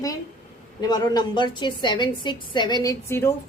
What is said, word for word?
અને મારો નંબર છે seven six seven at zero